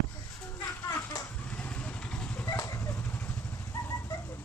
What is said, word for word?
(no speech)